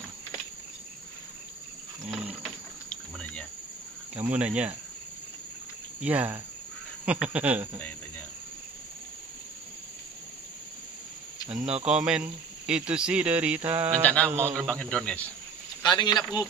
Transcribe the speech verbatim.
Hmm, kamu nanya. Kamu nanya. Iya. Tanya-tanya. No comment, itu si derita. Rencana mau terbangin drone guys. Sekarang nginap